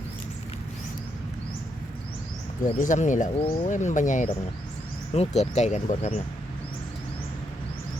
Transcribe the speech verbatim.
เกิดที่ซ้ำนี่แหละโอ้ยมันบรรยายดอกนะมันเกิดไกลกันบดครับเนี่ย